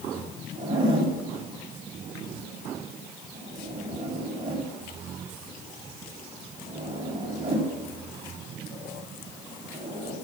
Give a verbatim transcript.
(no speech)